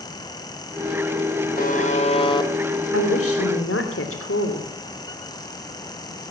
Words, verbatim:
I wish she might not catch cold.